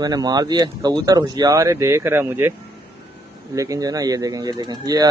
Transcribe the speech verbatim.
मैंने मार दिया। कबूतर होशियार है, देख रहा है मुझे, लेकिन जो है ना ये देखें ये देखें ये